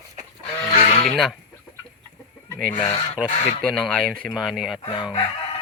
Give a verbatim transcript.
Lilim din na. May na crossbreed to ng I M C Money at ng